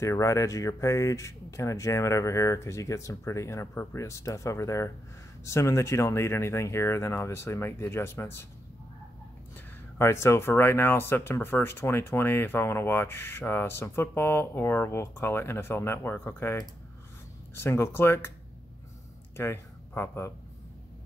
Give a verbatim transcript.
the right edge of your page, kind of jam it over here because you get some pretty inappropriate stuff over there. Assuming that you don't need anything here, then obviously make the adjustments. Alright, so for right now, September first, twenty twenty, if I want to watch uh, some football, or we'll call it N F L Network, okay? Single click, okay, pop up.